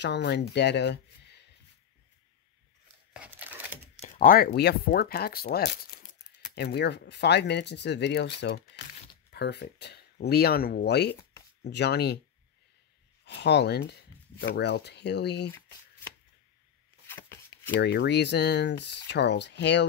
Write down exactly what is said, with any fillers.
Sean Landeta. Alright, we have four packs left. And we are five minutes into the video, so perfect. Leon White, Johnny Holland, Darrell Tilly, Gary Reasons, Charles Haley.